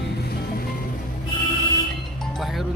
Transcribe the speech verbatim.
बाहेरून